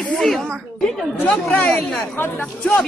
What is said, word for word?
Все правильно. Все